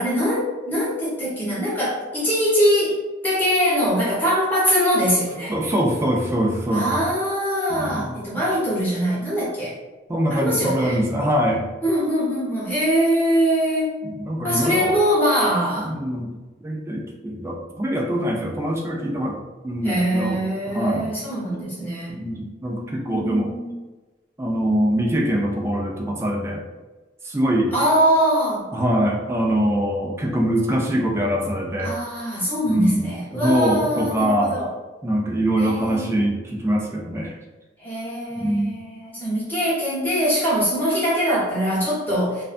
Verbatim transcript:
あれ、なん、なんて言ったっけな、なんか、一日だけの、なんか単発のですよね。そうそうそうそうそうそう。ああ、えっと、バイトルじゃない、なんだっけ。そんな感じ、ありますそんな感じです。よね。はい。うんうんうんうん。へえ。なんかまあ、それ今、も、まあ、うん、できてきてた。これやったことないですよ。友達から聞いたからうんですけど、はへえ、そうなんですい。うね。んなんか結構でも、あの、未経験のところで飛ばされて、すごい、あはい、あの、結構難しいことやらされて、あ、ああ、そうなんですうん、ね。うどうとわー、なるほか、ど。なんかいろいろ話へ聞きますけどね。え、うん。へえ、その未経験で、しかもその日だけだったら、ちょっと